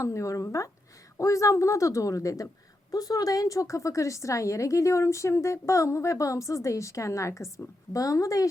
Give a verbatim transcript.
anlıyorum ben. O yüzden buna da doğru dedim. Bu soruda en çok kafa karıştıran yere geliyorum şimdi. Bağımlı ve bağımsız değişkenler kısmı. Bağımlı değişkenler